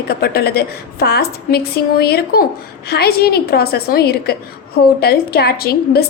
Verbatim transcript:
வைக்கப்பட்டுள்ளது. ஃபாஸ்ட் மிக்சிங்கும் இருக்கும், ஹைஜீனிக் ப்ராசஸும் இருக்குது. Hotel, catering, business